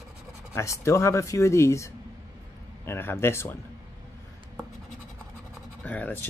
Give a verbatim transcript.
I still have a few of these, and I have this one. All right, let's just